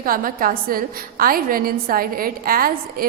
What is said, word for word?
Karma castle, I ran inside it as if